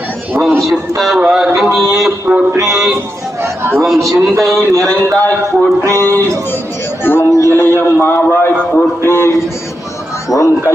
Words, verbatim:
உன் சித்தவாகினியை போற்றி, உன் சிந்தை நிறைந்தாய் போற்றி, உன் இளைய மாவாய் போற்றி, உன்